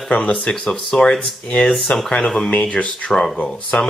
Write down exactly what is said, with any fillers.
from the Six of Swords is some kind of a major struggle. Some